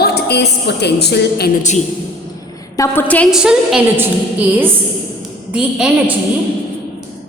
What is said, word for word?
What is potential energy? Now potential energy is the energy